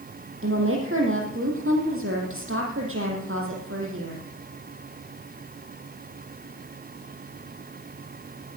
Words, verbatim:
It will make her enough Bloom Plumbing Reserve to stock her jam closet for a year.